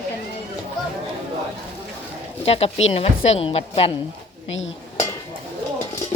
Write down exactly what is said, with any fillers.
เจ้ากระปินมันเสื่องบัดปันนี่